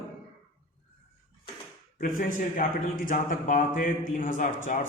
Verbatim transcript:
preferential capital की जहां तक बात है तीन हजार चार